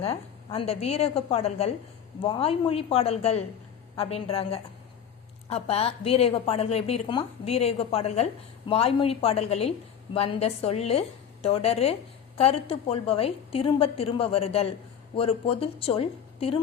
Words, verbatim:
அந்த வீரயுக பாடல்கள் வாய்மொழி பாடல்கள் அப்படின்றாங்க. அப்போ வீரயுக பாடல்கள் எப்படி இருக்குமா? வீரயுக பாடல்கள் வாய்மொழி பாடல்களில் வந்த சொல்லு தொடரு கருத்து போல்பவை திரும்ப திரும்ப வருதல். ஒரு பொது சொல் திரும்ப